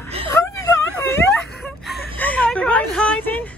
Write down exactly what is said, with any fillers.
How's he got here? Oh my God. We're going hiding.